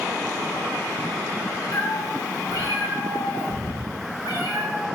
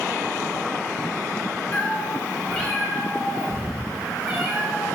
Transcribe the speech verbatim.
(no speech)